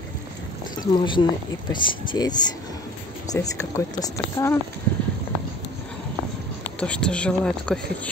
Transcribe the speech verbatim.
Тут можно и посидеть, взять какой-то стакан. То, что желает кофе,